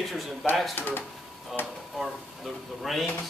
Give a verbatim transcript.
Pictures in Baxter uh, are the, the rings.